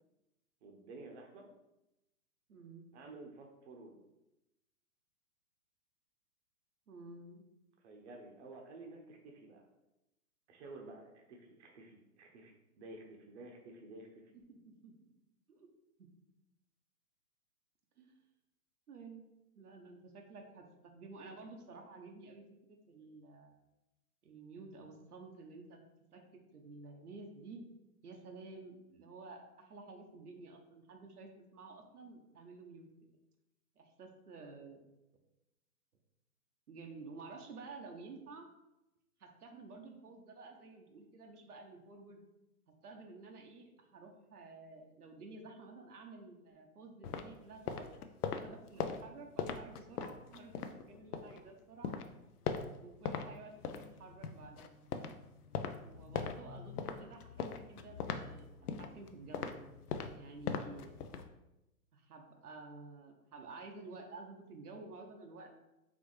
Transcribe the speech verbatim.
والدنيا زحمه، مم. اعمل فاست فورورد. مم. فيجري او اخلي الناس تختفي بقى، اشاور بقى اختفي اختفي اختفي، ده يختفي ده يختفي ده يختفي. أيوة. لا ده انت شكلك هتستخدمه. انا برضو بصراحة عاجبني قوي فكرة ال- الميوت او الصمت، ان انت تسكت الناس دي. يا سلام، اللي هو احلى حاجة في الدنيا اصلا، حد مش عايز تسمعه اصلا تعمل له ميوت كده. احساس آه، جميل. ومعرفش بقى لو ينفع هستخدم برضو البوز ده بقى زي ما بتقول كده، مش بقى الفورورد. هستخدم ان انا ايه، هروح آه، لو الدنيا زحمه مثلا اعمل بوز للدنيا كلها تسكت، وانا بس اللي اتحرك، واتحرك بسرعه، اتحرك في المكان اللي انا عايزاه بسرعه، وكل الحيوانات تتحرك بعدها. وبرضو اظن ان ده هيفرق جدا، آه، هيحسن في الجوده يعني. هبقى هبقى عايزه الوقت اظبط الجو معظم الوقت،